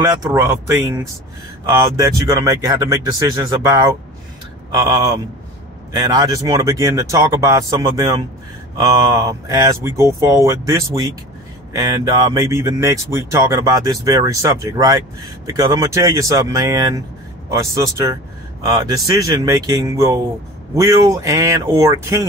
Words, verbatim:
plethora of things uh, that you're going to make have to make decisions about. Um, and I just want to begin to talk about some of them uh, as we go forward this week. And uh, maybe even next week talking about this very subject, right? Because I'm going to tell you something, man or sister, uh, decision making will, will and or can